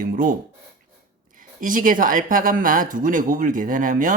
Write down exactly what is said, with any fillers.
되므로 이 식에서 알파, 감마 두 근의 곱을 계산하면